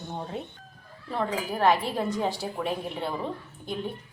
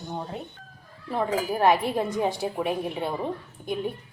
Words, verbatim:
ನೋಡಿರಿ ನೋಡಿರಿ ಇಲ್ಲಿ ರಾಗಿ ಗಂಜಿ ಅಷ್ಟೇ ಕುಡಿಯಂಗಿಲ್ಲ ರೀ ಅವರು ಇಲ್ಲಿ